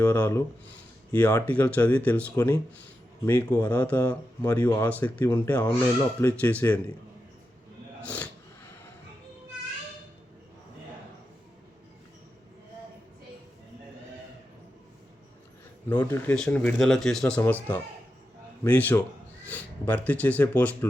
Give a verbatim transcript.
వివరాలు ఈ ఆర్టికల్ చదివి తెలుసుకొని మీకు అర్హత మరియు ఆసక్తి ఉంటే ఆన్లైన్లో అప్లై చేసేయండి. నోటిఫికేషన్ విడుదల చేసిన సంస్థ మీషో. భర్తీ చేసే పోస్టులు